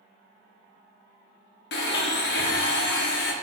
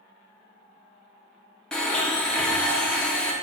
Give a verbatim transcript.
(no speech)